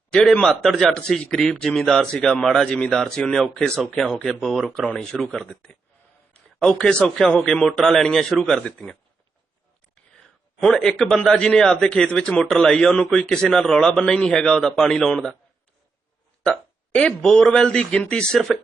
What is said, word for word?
ਜਿਹੜੇ ਮਾਤੜ ਜੱਟ ਸੀ, ਗਰੀਬ ਜ਼ਿਮੀਂਦਾਰ ਸੀਗਾ, ਮਾੜਾ ਜ਼ਿਮੀਂਦਾਰ ਸੀ, ਉਹਨੇ ਔਖੇ ਸੌਖਿਆਂ ਹੋ ਕੇ ਬੋਰ ਕਰਾਉਣੇ ਸ਼ੁਰੂ ਕਰ ਦਿੱਤੇ, ਔਖੇ ਸੌਖਿਆਂ ਹੋ ਕੇ ਮੋਟਰਾਂ ਲੈਣੀਆਂ ਸ਼ੁਰੂ ਕਰ ਦਿੱਤੀਆਂ। ਹੁਣ ਇੱਕ ਬੰਦਾ ਜਿਹਨੇ ਆਪਦੇ ਖੇਤ ਵਿੱਚ ਮੋਟਰ ਲਾਈ ਆ, ਉਹਨੂੰ ਕੋਈ ਕਿਸੇ ਨਾਲ ਰੌਲਾ ਬੰਨਾ ਹੀ ਨਹੀਂ ਹੈਗਾ ਉਹਦਾ ਪਾਣੀ ਲਾਉਣ ਦਾ। ਤਾਂ ਇਹ ਬੋਰਵੈਲ ਦੀ ਗਿਣਤੀ ਸਿਰਫ